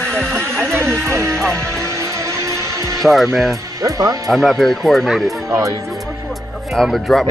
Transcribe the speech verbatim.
I think it's oh. Sorry, man. They're fine. I'm not very coordinated. Oh, you're good. Okay. I'm gonna drop.